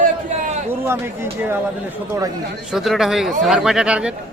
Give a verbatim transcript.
গরু আমি কিনছি আলাদা সতেরোটা কিনছি। সতেরোটা হয়ে গেছে। আর কয়টা টার্গেট?